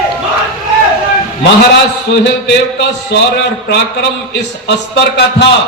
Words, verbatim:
महाराज सुहेलदेव का शौर्य और पराक्रम इस स्तर का था